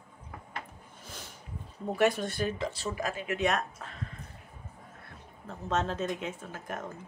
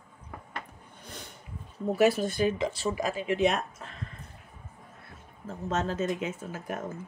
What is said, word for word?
Mo guys, masasay sudan yung dia. Na kung ba na diri guys, ito nagkaon.